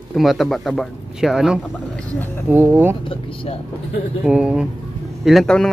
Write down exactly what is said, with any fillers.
Tumataba-taba siya, ano? Tumataba siya. Oo. Siya. Oo. Ilang taon na